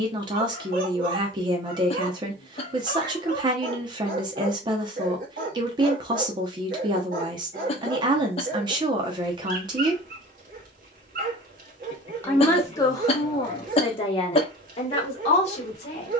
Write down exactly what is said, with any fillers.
I need not ask you whether you are happy here, my dear Catherine. With such a companion and friend as Isabella Thorpe, it would be impossible for you to be otherwise. And the Allens, I'm sure, are very kind to you." "I must go home," said Diana, and that was all she would say.